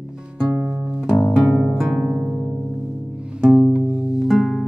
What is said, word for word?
(no speech)